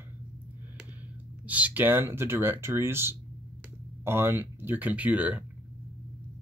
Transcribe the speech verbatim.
Scan the directories on your computer.